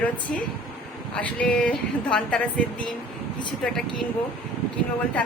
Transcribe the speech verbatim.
বেরোচ্ছি আসলে ধনতেরাসের দিন কিছু তো একটা কিনবো কিনবো বলতে